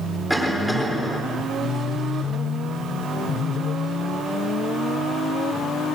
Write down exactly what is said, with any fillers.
(no speech)